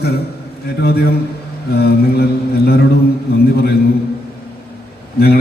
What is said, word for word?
ഏറ്റവും അധികം നിങ്ങൾ എല്ലാവരോടും നന്ദി പറയുന്നു. ഞങ്ങൾ